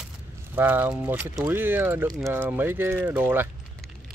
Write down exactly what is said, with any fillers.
và một cái túi đựng mấy cái đồ này.